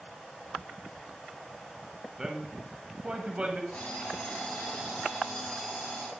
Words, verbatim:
Then point to one.